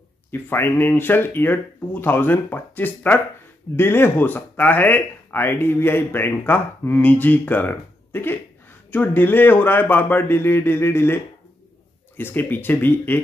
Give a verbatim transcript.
कि financial year दो हज़ार पच्चीस तक डिले हो सकता है आईडीबीआई बैंक का निजीकरण। देखिए जो डिले हो रहा है, बार बार डिले डिले डिले, इसके पीछे भी एक